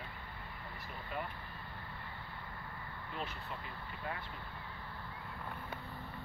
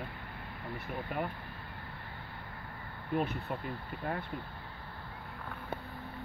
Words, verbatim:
on this little fella. Yours should fucking kick ass, mate.